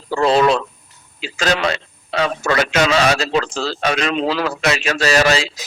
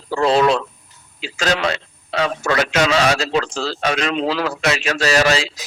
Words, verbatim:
റോളോ ഇത്രയും പ്രൊഡക്റ്റാണ് ആദ്യം കൊടുത്തത്. അവരൊരു മൂന്ന് മാസം കഴിക്കാൻ തയ്യാറായി.